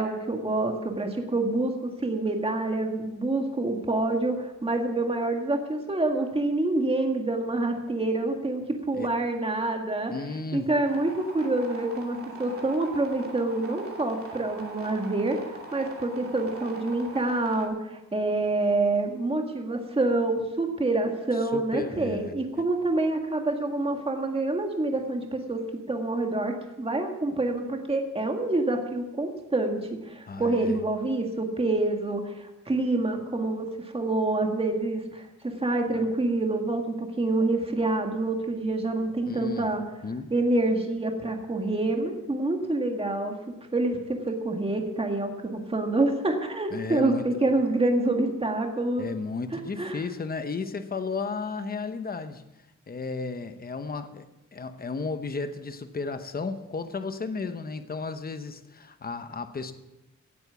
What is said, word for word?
que eu gosto, que eu pratico, eu busco sim medalha, busco o pódio, mas o meu maior desafio sou eu, não tem ninguém me dando uma rasteira, eu não tenho que É. pular nada. Então é Uhum. muito curioso ver como as pessoas estão aproveitando não só para um lazer, mas por questão de saúde mental, é, motivação, superação, né, Super, Fê? é. E como também acaba de alguma forma ganhando a admiração de pessoas que estão ao redor, que vai acompanhando, porque é um desafio constante. Ah, Correr é. envolve isso, peso, clima, como você falou, às vezes você sai tranquilo, volta um pouquinho resfriado, no outro dia já não tem tanta Uhum. energia para correr. Muito legal, fico feliz que você foi correr, que está aí alcançando É seus muito, pequenos grandes obstáculos. é muito difícil, né? E você falou a realidade. É, é uma, é, é um objeto de superação contra você mesmo, né? Então, às vezes, a, a pessoa